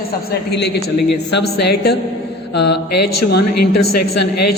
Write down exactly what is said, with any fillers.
सब सेट ही लेके चलेंगे। सब set H one intersection H